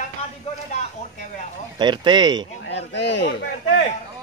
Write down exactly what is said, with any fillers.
thirty. thirty.